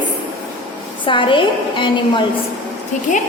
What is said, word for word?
सारे एनिमल्स, ठीक है।